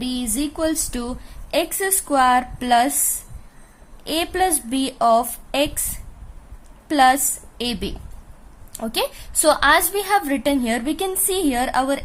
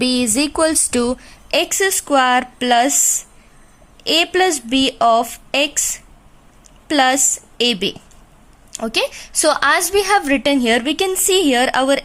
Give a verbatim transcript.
b is equals to x square plus a plus b of x plus ab. Okay, so as we have written here, we can see here our